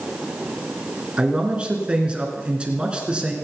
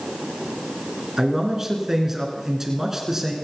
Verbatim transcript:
I run up the things up into much the same